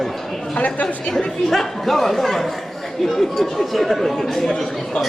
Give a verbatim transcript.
Ale to już inny film. Dobra, dobra.